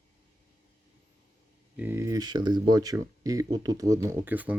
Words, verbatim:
І ще десь бачу. І отут видно окислене